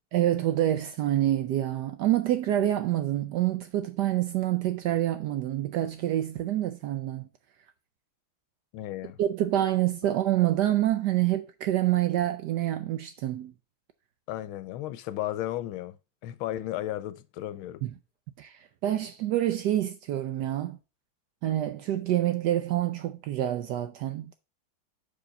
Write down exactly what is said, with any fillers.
Evet, o da efsaneydi ya. Ama tekrar yapmadın. Onun tıpatıp aynısından tekrar yapmadın. Birkaç kere istedim de senden. Ne ya? Tıpatıp aynısı olmadı ama hani hep kremayla yine yapmıştın. Aynen ama işte bazen olmuyor. Hep aynı ayarda tutturamıyorum. Ben şimdi böyle şey istiyorum ya. Hani Türk yemekleri falan çok güzel zaten.